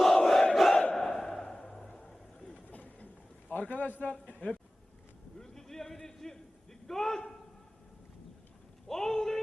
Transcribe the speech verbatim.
Arkadaşlar hep ülkücü yemin için dikkat! Oldu!